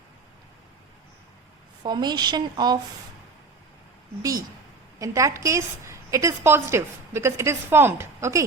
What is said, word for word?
formation of B. In that case, it is positive because it is formed. Okay.